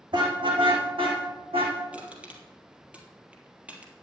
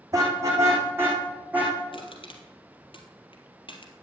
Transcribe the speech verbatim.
(no speech)